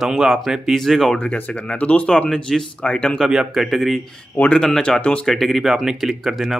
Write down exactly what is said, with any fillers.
बताऊंगा आपने पिज़्ज़े का ऑर्डर कैसे करना है। तो दोस्तों आपने जिस आइटम का भी आप कैटेगरी ऑर्डर करना चाहते हो उस कैटेगरी पे आपने क्लिक कर देना।